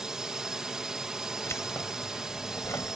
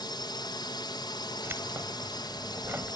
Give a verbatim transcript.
(no speech)